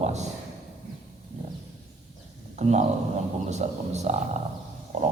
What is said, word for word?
pas, ya. Kenal dengan pembesar-pembesar.